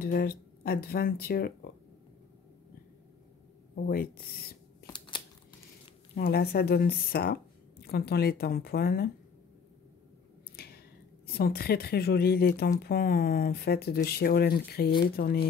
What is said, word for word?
Adventure Waits. Voilà, ça donne ça quand on les tamponne. Ils sont très très jolis les tampons en fait de chez Holland Create. On est